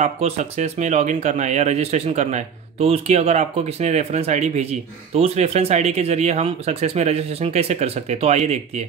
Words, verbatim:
आपको सक्सेस में लॉगिन करना है या रजिस्ट्रेशन करना है तो उसकी अगर आपको किसी ने रेफरेंस आईडी भेजी तो उस रेफरेंस आईडी के जरिए हम सक्सेस में रजिस्ट्रेशन कैसे कर सकते हैं, तो आइए देखते हैं।